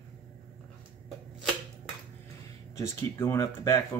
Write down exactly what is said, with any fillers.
Just keep going up the backbone.